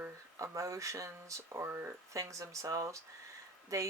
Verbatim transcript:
emotions or things themselves, they